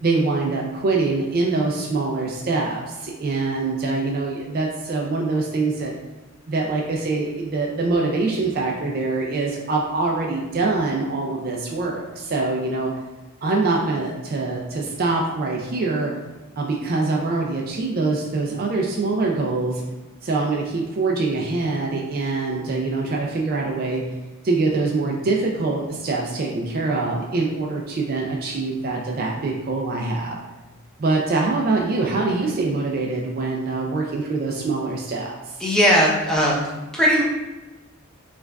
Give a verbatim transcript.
they wind up quitting in those smaller steps. And, uh, you know, that's uh, one of those things that, that like I say, the, the motivation factor there is I've already done all of this work. So, you know, I'm not going to to stop right here uh, because I've already achieved those, those other smaller goals. So I'm going to keep forging ahead and, uh, you know, try to figure out a way to get those more difficult steps taken care of in order to then achieve that, that big goal I have. But uh, how about you? How do you stay motivated when uh, working through those smaller steps? Yeah, uh, pretty